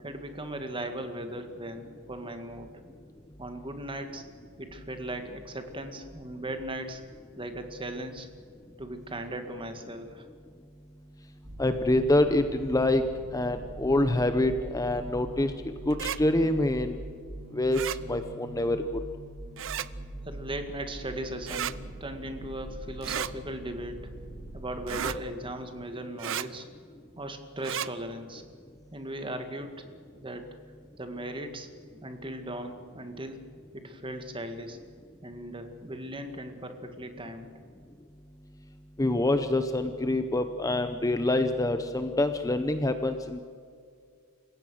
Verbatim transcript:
had become a reliable weather vane for my mood. On good nights, it felt like acceptance, on bad nights, like a challenge to be kinder to myself. I breathed it in like an old habit and noticed it could carry me in ways my phone never could. The late night study session turned into a philosophical debate about whether exams measure knowledge or stress tolerance, and we argued that the merits until dawn until it felt childish and brilliant and perfectly timed. We watched the sun creep up and realized that sometimes learning happens in